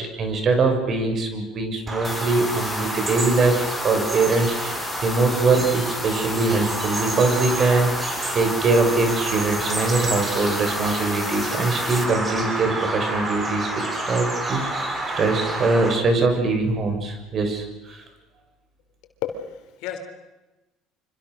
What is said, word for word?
Instead of being being smoothly and with daily life for parents, remote work is especially helpful because they can take care of their students, manage household responsibilities, and still complete their professional duties without the stress uh, stress of leaving homes. Yes.